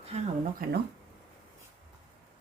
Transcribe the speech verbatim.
ข้าวเนาะค่ะเนาะ